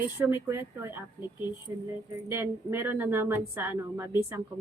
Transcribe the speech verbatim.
Resume ko ito, application letter. Then, meron na naman sa ano, mabisang